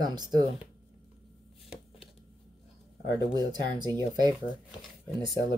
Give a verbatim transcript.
comes through, or the wheel turns in your favor in the celebration.